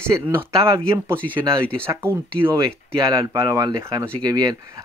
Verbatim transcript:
no estaba bien posicionado y te saca un tiro bestial al palo más lejano. Así que bien,